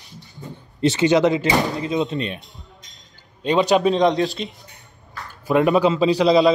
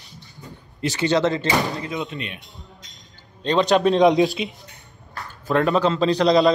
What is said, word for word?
इसकी ज़्यादा डिटेल करने की ज़रूरत नहीं है। एक बार चाबी निकाल दी उसकी। फ्रंट में कंपनी से लगा लगा